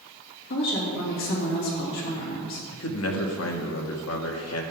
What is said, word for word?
I wish I would like someone else mulch my arms. I could never find another father cat